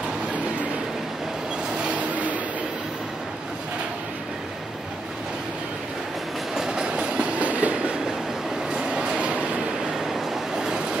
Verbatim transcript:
(no speech)